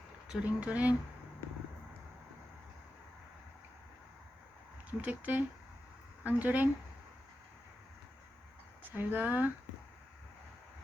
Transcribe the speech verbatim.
쪼링쪼링. 김찍찍. 앙조랭. 잘가.